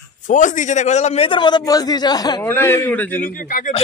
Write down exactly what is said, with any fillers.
Post দিয়েছে দেখো, মেয়েদের মতো পোস্ট দিয়েছে।